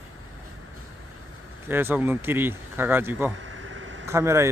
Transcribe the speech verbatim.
계속 눈길이 가가지고 카메라에